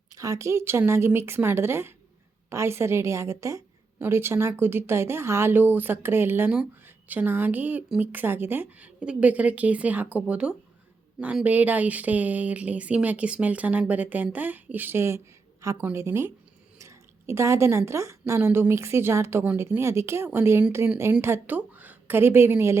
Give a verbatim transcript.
ಹಾಕಿ ಚೆನ್ನಾಗಿ ಮಿಕ್ಸ್ ಮಾಡಿದ್ರೆ ಪಾಯಸ ರೆಡಿ ಆಗುತ್ತೆ. ನೋಡಿ ಚೆನ್ನಾಗಿ ಕುದೀತಾ ಇದೆ, ಹಾಲು ಸಕ್ಕರೆ ಎಲ್ಲನೂ ಚೆನ್ನಾಗಿ ಮಿಕ್ಸ್ ಆಗಿದೆ. ಇದಕ್ಕೆ ಬೇಕಾದ್ರೆ ಕೇಸರಿ ಹಾಕ್ಕೋಬೋದು. ನಾನು ಬೇಡ ಇಷ್ಟೇ ಇರಲಿ, ಸೀಮೆ ಅಕ್ಕಿ ಸ್ಮೆಲ್ ಚೆನ್ನಾಗಿ ಬರುತ್ತೆ ಅಂತ ಇಷ್ಟೇ ಹಾಕ್ಕೊಂಡಿದ್ದೀನಿ. ಇದಾದ ನಂತರ ನಾನೊಂದು ಮಿಕ್ಸಿ ಜಾರ್ ತೊಗೊಂಡಿದ್ದೀನಿ. ಅದಕ್ಕೆ ಒಂದು ಎಂಟರಿಂದ ಎಂಟು ಹತ್ತು ಕರಿಬೇವಿನ ಎಲೆ